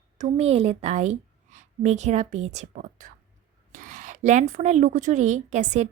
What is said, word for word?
তুমি এলে তাই মেঘেরা পেয়েছে পথ। ল্যান্ডফোনের লুকোচুরি ক্যাসেট